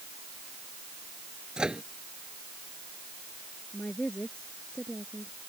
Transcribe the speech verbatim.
My visits to Deckard.